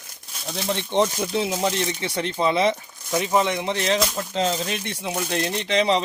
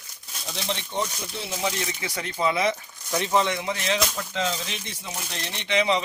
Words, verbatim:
அதே மாதிரி கோட் செட்டும் இந்த மாதிரி இருக்குது. சரிஃபாவில் சரிஃபாவில் இது மாதிரி ஏகப்பட்ட வெரைட்டிஸ் நம்மள்ட்ட எனி டைம்